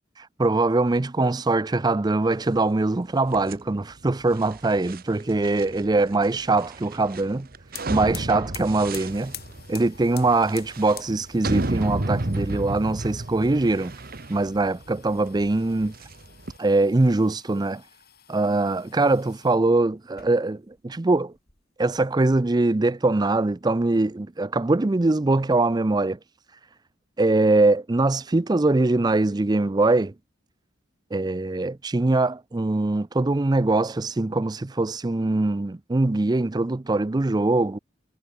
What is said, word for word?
Provavelmente Consort Radan vai te dar o mesmo trabalho quando tu formatar ele, porque ele é mais chato que o Radan, mais chato que a Malenia. Ele tem uma hitbox esquisita em um ataque dele lá, não sei se corrigiram, mas na época tava bem é, injusto, né? Ah, cara, tu falou, é, é, tipo, essa coisa de detonado, então me acabou de me desbloquear uma memória. É, nas fitas originais de Game Boy, tinha um, todo um negócio assim, como se fosse um, um guia introdutório do jogo.